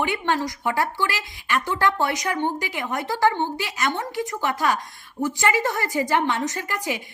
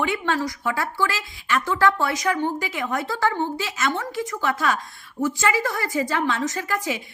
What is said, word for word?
গরিব মানুষ হঠাৎ করে এতটা পয়সার মুখ দেখে হয়তো তার মুখ দিয়ে এমন কিছু কথা উচ্চারিত হয়েছে যা মানুষের কাছে